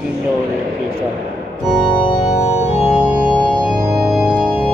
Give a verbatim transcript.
Signore Cristo.